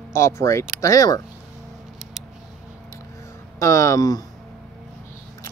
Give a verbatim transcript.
operate the hammer. Um,